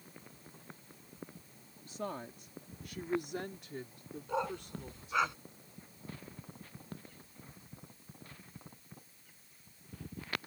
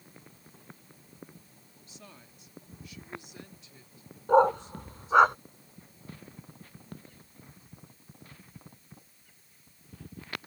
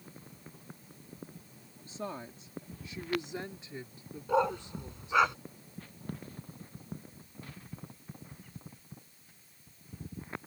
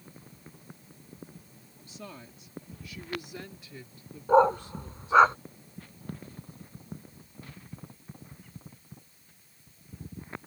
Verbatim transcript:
Besides, she resented the postcards.